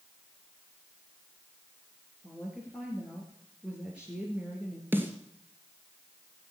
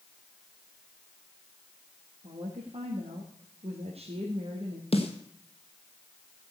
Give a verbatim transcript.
All I could find out was that she had married an Indian.